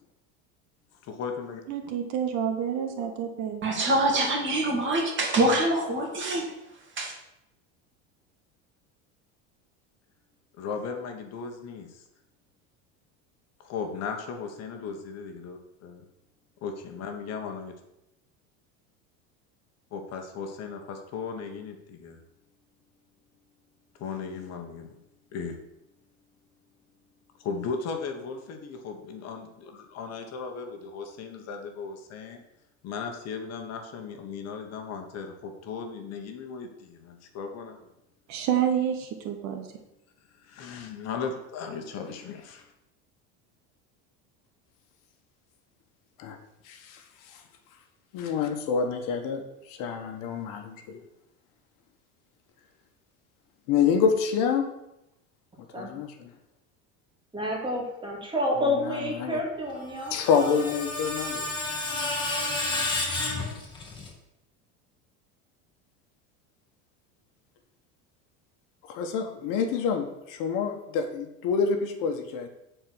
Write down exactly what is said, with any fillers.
تو خودتون بگید. نه دیده رابره زده بره. بچه ها چقدر میری رو مایک؟ مخلمو خوردی؟ رابر مگه دوز نیست؟ خب نقش حسین رو دزدیده دیگه. اوکی من میگم آنایتا. خب پس حسین پس تو نگینید دیگه. تو نگین ما میگم ای خب دو تا ورولف دیگه. خب این آن... آنایتا رابر بوده، حسین رو زده به حسین، منم سیر بودم نقش مینا رو دیدم هانتر. خب تو نگین میمونید دیگه، من چیکار کنم؟ شاید یکی تو بازی حالا بقیه چالش میرفت. این مهم صحبت نکرده شهرونده اون معلوم شده. نگین گفت چیم؟ متوجه نشدم. نگفتم ترابل میکر دنیا. ترابل میکر نگفت. خواستم مهدی جان شما دو دقیقه پیش بازی کرد